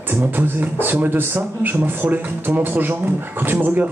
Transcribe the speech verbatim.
Tu m'as posé sur mes deux seins, je m'as frôlé ton entrejambe quand tu me regardes.